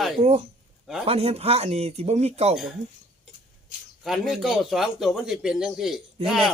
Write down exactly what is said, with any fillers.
ปูฟันเห็นพระนี่สิบ่มีเก้าบ่คันมีเก้าสองตัวมันสิเป็นจังซี่